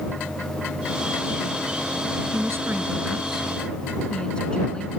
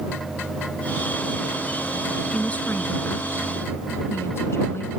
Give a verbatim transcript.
In the spring, perhaps, he answered gently.